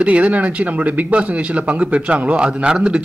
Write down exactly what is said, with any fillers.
எதை நினைச்சு நம்மளுடைய பிக் பாஸ் நிகழ்ச்சியில பங்கு பெற்றாங்களோ அது நடந்துடுச்சு